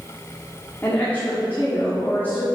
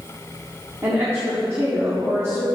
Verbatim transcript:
an extra potato or a